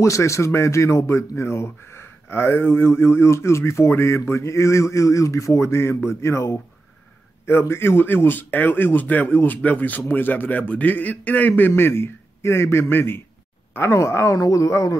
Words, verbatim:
I would say since Mangino, but you know, I, it, it, it was it was before then. But it, it, it was before then. But you know, um, it was it was it was it was definitely some wins after that. But it, it, it ain't been many. It ain't been many. I don't I don't know whether I don't know.